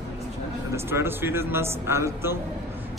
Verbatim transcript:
El estratosfera es más alto